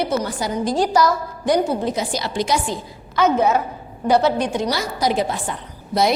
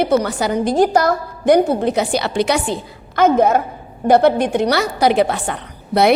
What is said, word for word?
pemasaran digital, dan publikasi aplikasi agar dapat diterima target pasar. Baik.